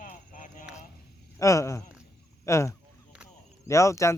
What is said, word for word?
เออเออเออเดี๋ยวอาจารย์